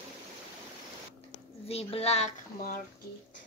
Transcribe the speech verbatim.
The black market.